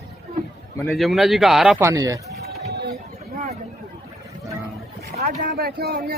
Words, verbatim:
मैंने यमुना जी का हरा पानी है। आज जहाँ बैठे होंगे